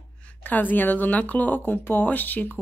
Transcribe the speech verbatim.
casinha da Dona Clô, com poste, com